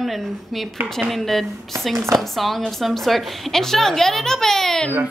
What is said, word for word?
and me pretending to sing some song of some sort. And Sean, get it open!